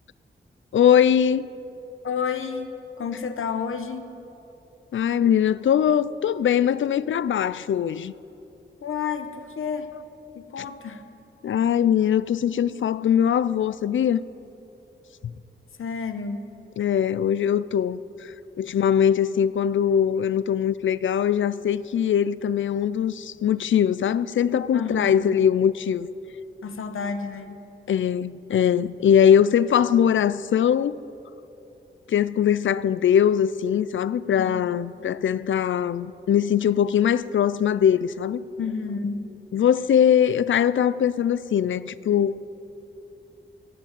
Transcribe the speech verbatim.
Oi. Oi, como que você tá hoje? Ai, menina, eu tô, tô bem, mas tô meio pra baixo hoje. Uai, por quê? Me conta. Ai, menina, eu tô sentindo falta do meu avô, sabia? Sério? É, hoje eu tô. Ultimamente, assim, quando eu não tô muito legal, eu já sei que ele também é um dos motivos, sabe? Sempre tá por trás Aham. ali o motivo. A saudade, né? É, e aí eu sempre faço uma oração, tento conversar com Deus, assim, sabe? Pra, pra tentar me sentir um pouquinho mais próxima dele, sabe? Uhum. Você, eu tava, eu tava pensando assim, né? Tipo,